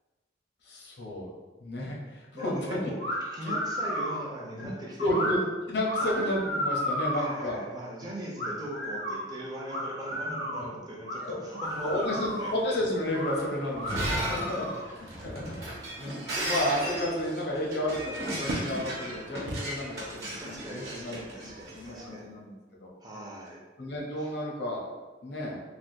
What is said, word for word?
そうね、ほんとに。きな臭い世の中になってきてる。そうそう、きな臭くなってきましたね、なんか。はいはい。まあ、ジャニーズがどうこうって言ってる我々は何なんだろうっていうのはちょっと思わないですね。私たちのレベルはそれなんですよ。うん、まあ、生活になんか影響あるかとか、そういうのはジャニーズなんか確かに確かに確かに確かになんですけど。はい。ね、どうなるか、ね。